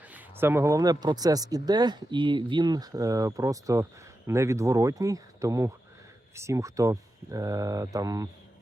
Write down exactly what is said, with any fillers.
Саме головне, процес іде, і він е, просто невідворотній. Тому всім, хто е, там